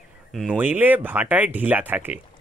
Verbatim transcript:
নইলে ভাঁটায় ঢিলা থাকে।